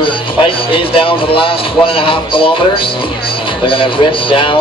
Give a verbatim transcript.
Bike is down to the last one and a half kilometers. They're going to rip down.